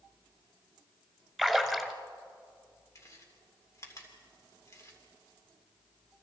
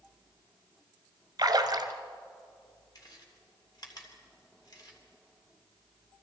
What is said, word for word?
(no speech)